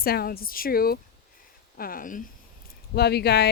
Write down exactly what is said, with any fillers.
sounds. It's true. Um, love you guys.